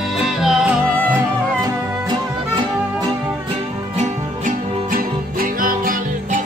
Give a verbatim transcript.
(no speech)